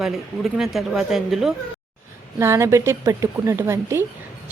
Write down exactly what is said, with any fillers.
ఉడికిన తర్వాత ఇందులో నానబెట్టి పెట్టుకున్నటువంటి